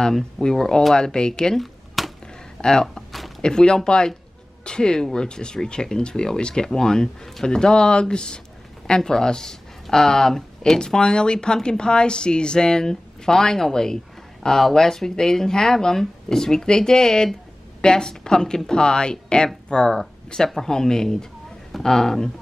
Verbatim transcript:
Um, we were all out of bacon. Uh, if we don't buy two rotisserie chickens, we always get one for the dogs and for us. Um, it's finally pumpkin pie season. Finally. Uh, last week they didn't have them. This week they did. Best pumpkin pie ever, except for homemade. Um,